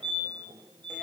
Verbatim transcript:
(no speech)